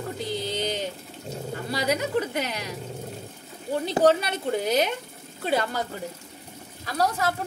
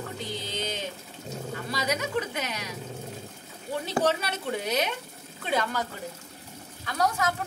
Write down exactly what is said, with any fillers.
குட்டி அம்மா தானே கொடுத்தேன். இன்னைக்கு ஒரு நாளைக்கு கொடு கொடு அம்மா கொடு. அம்மாவும் சாப்பிடணும்.